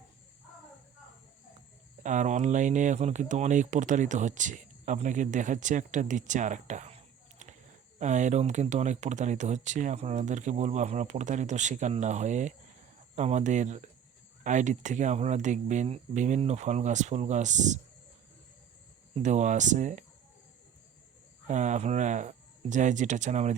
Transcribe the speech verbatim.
আর অনলাইনে এখন কিন্তু অনেক প্রতারিত হচ্ছে, আপনাকে দেখাচ্ছে একটা দিচ্ছে আর একটা, এরকম কিন্তু অনেক প্রতারিত হচ্ছে। আপনাদেরকে বলবো আপনারা প্রতারিত শিকার না হয়ে আমাদের আইডির থেকে আপনারা দেখবেন বিভিন্ন ফল গাছ ফুল গাছ দেওয়া আছে, আপনারা যাই যেটা চান আমরা